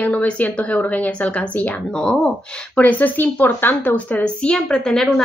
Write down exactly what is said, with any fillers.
novecientos euros en esa alcancía. No, por eso es importante ustedes siempre tener una